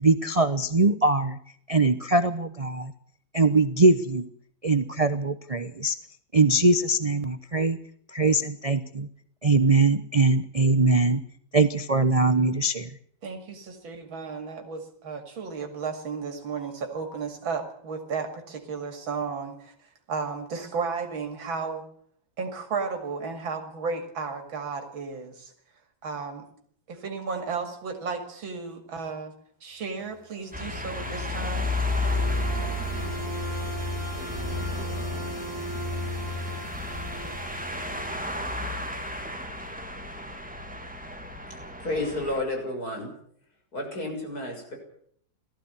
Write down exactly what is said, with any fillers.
because you are an incredible God, and we give you incredible praise. In Jesus' name I pray, praise, and thank you. Amen and amen. Thank you for allowing me to share. Thank you, Sister Yvonne. That was uh, truly a blessing this morning to open us up with that particular song, um, describing how incredible and how great our God is. Um, if anyone else would like to uh, share, please do so at this time. Praise the Lord, everyone. What came to my spirit